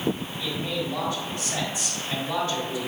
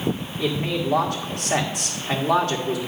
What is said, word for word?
It made logical sense, and logic was